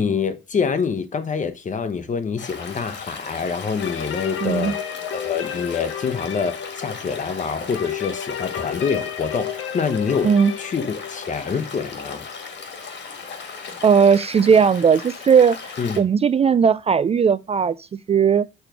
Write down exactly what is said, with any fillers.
你既然你刚才也提到，你说你喜欢大海，然后你那个嗯呃也经常的下水来玩儿，或者是喜欢团队活动，那你有嗯。去过潜水吗？呃，是这样的，就是我嗯们这片的海域的话，其实